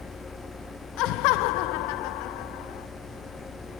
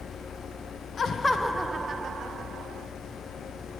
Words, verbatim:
(no speech)